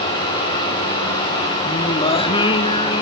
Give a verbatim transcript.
(no speech)